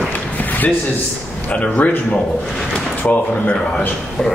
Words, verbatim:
This is an original twelve hundred Mirage.